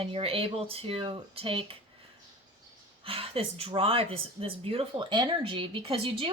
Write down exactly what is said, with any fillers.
and you're able to take this drive, this this beautiful energy, because you do